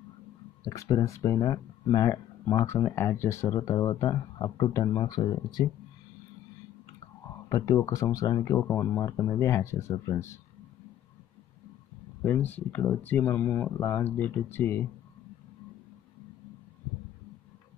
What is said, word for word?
Experience పైన మ్యా marks అనేది యాడ్ చేస్తారు. తర్వాత అప్ టు టెన్ మార్క్స్ వచ్చి ప్రతి ఒక్క సంవత్సరానికి ఒక వన్ మార్క్ అనేది యాడ్ చేస్తారు ఫ్రెండ్స్. ఫ్రెండ్స్ ఇక్కడ వచ్చి మనము లాస్ట్ డేట్ వచ్చి